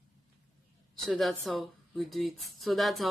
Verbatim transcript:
So that's how we do it. So that's how